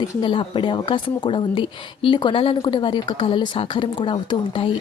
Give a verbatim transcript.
ఆర్థికంగా లాభపడే అవకాశం కూడా ఉంది. ఇల్లు కొనాలనుకునే వారి యొక్క కలలు సాకారం కూడా అవుతూ ఉంటాయి.